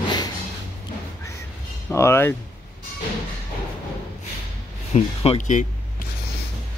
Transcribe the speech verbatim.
Alright. Okay.